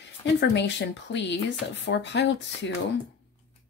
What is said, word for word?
Information, please, for pile two.